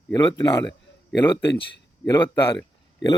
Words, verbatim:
எழுபத்தி நாலு எழுபத்தஞ்சி எழுபத்தாறு எழுபத்தி